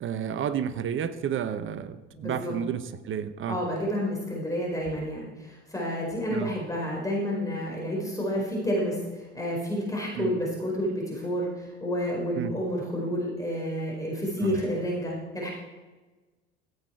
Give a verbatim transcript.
آآ آه، دي مِحَرِّيات كده بتتباع في المدن بالضبط. الساحلية، آه، آه. باجيبها من إسكندرية دايمًا يعني، فدي أنا آه. باحبها، دايمًا العيد الصغير فيه ترمس، آآ فيه الكحك إمم. والبسكوت والبيتي فور و والم إمم. أم الخلول، آآ الفسيخ، آه. الرنجة، الح